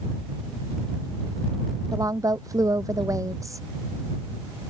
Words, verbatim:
The longboat flew over the waves.